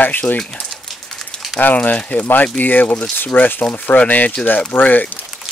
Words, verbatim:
Actually, I don't know, it might be able to rest on the front edge of that brick